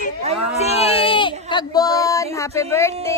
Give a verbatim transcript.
Si Kagbon, happy birthday.